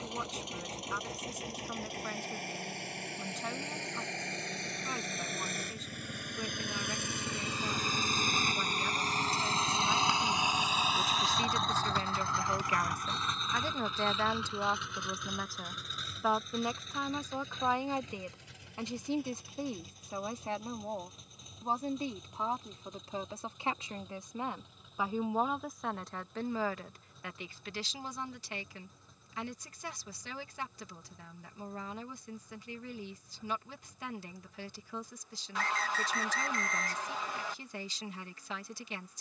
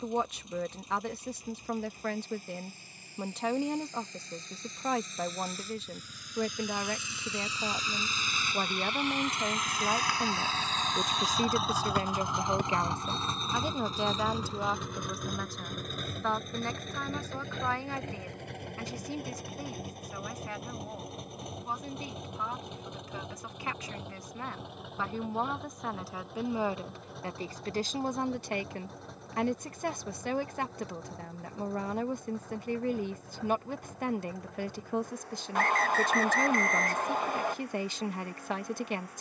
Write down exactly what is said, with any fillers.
the watchword and other assistance from their friends within, Montoni and his officers were surprised by one division, who had been directed to their apartment, while the other maintained a slight finger, which preceded the surrender of the whole garrison. I did not dare then to ask what was the matter, but the next time I saw her crying I did, and she seemed displeased, so I said no more. It was indeed partly for the purpose of capturing this man, by whom one of the Senate had been murdered, that the expedition was undertaken, and its success was so acceptable to them that Morano was instantly released, notwithstanding the political suspicion which Montoni by his secret accusation had excited against him.